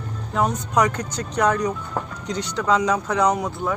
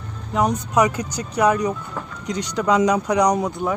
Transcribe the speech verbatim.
Yalnız park edecek yer yok. Girişte benden para almadılar.